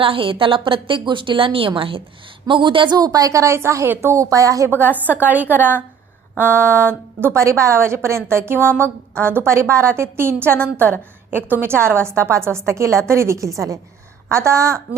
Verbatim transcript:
आहे त्याला प्रत्येक गोष्टीला नियम आहेत. मग उद्या जो उपाय करायचा आहे तो उपाय आहे बघा, सकाळी करा दुपारी बारा वाजेपर्यंत, किंवा मग दुपारी बारा ते तीनच्या नंतर एक तुम्ही चार वाजता पाच वाजता केला तरी देखील चालेल. आता